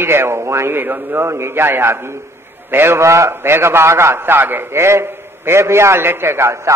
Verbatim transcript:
တဲ့ဝန်၍လိုမျိုးနေကြရပြီဘယ်ကဘာဘယ်ကဘာကစခဲ့တယ်ဘယ်ဘုရားလက်ထက်ကစ